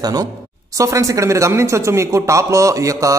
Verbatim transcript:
so friends ఇక్కడ మీరు గమనించవచ్చు మీకు టాప్ లో ఈ యొక్క